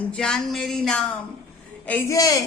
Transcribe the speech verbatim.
জান মেরি নাম। এই যে